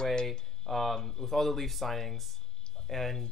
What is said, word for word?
way um, with all the Leaf signings, and